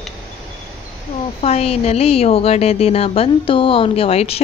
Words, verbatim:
Finally ಯೋಗ day ದಿನ ಬಂತು. ಅವನಿಗೆ ವೈಟ್